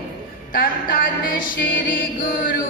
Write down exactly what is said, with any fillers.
ਧੰਨ ਧੰਨ श्री गुरु